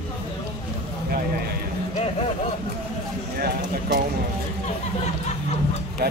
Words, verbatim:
Ja, ja, ja. Ja, daar komen we.